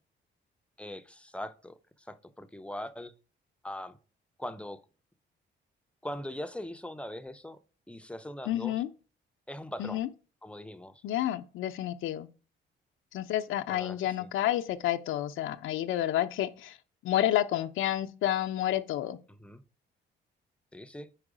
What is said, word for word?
Exacto, exacto, porque igual, am, cuando cuando ya se hizo una vez eso y se hace unas Ujú, dos, es un ujú. patrón, como dijimos. Ya, definitivo. Entonces, a La ahí verdad que ya no sí. cae y se cae todo, o sea, ahí de verdad que muere la confianza, muere todo. Ujú. Sí, sí.